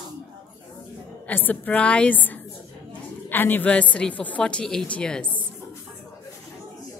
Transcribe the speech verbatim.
a surprise anniversary for forty-eight years.